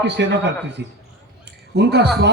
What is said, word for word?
की सेवा करती थी। उनका